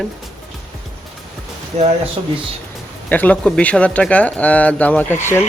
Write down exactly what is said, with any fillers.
একশো বিশ এক লক্ষ বিশ হাজার টাকা দাম আঁকাচ্ছেন।